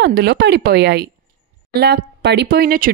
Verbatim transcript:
అందులో పడిపోయాయి. అలా పడిపోయిన